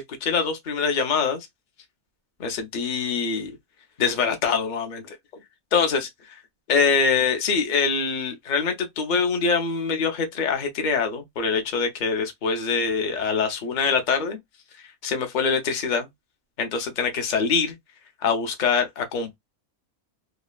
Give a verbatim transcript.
escuché las dos primeras llamadas, me sentí desbaratado nuevamente. Entonces, eh, sí, el, realmente tuve un día medio ajetre- ajetreado por el hecho de que después de a las una de la tarde se me fue la electricidad. Entonces tenía que salir a buscar, a, com-